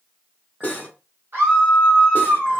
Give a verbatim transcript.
(no speech)